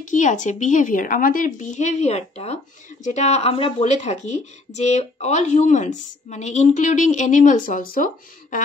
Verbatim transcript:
কি আছে বিহেভিয়ার, আমাদের বিহেভিয়ারটা যেটা আমরা বলে থাকি যে অল হিউম্যানস মানে ইনক্লুডিং অ্যানিমালস অলসো